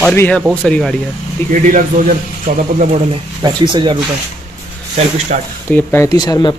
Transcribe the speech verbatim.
और भी हैं बहुत सारी गाड़ियाँ। ये डीलक्स दो हज़ार चौदह पंद्रह मॉडल है, पैंतीस हज़ार रुपये सेल्फ स्टार्ट। तो ये पैंतीस हज़ार में